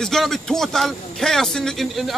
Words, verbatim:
It's going to be total chaos in the, in, in